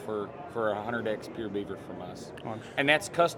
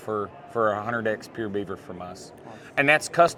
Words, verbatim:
for, for one hundred X pure beaver from us. Awesome. And that's custom.